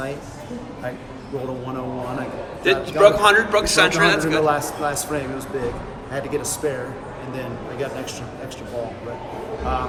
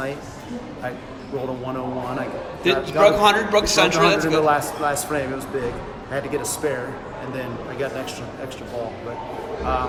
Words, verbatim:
I rolled a one oh one. I got, you got broke one hundred, broke one hundred in the last last frame. It was big. I had to get a spare, and then I got an extra extra ball. But um,